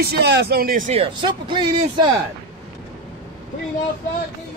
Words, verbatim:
Glacierize on this here. Super clean inside. Clean outside, clean